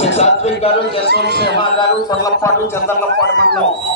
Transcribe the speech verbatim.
సాత్విక్ గారు, యశ్వంత్ సింహ గారు, కొల్లపాడు, చందర్లపాడు మండలం